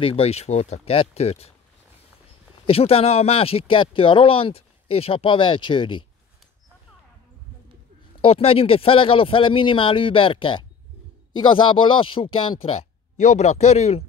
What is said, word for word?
is voltak kettőt, és utána a másik kettő, a Roland és a Pavel Csődi. Ott megyünk egy felegaló fele minimál überke. Igazából lassú kentre. Jobbra körül,